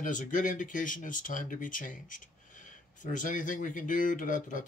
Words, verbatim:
is a good indication it's time to be changed. If there's anything we can do, da, da, da,